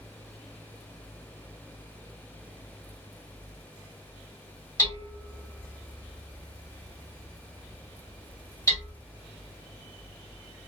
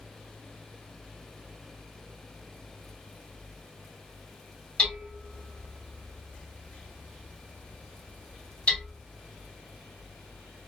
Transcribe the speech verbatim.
(no speech)